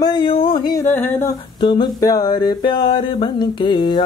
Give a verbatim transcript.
मैं यूं ही रहना तुम प्यार प्यार बन के।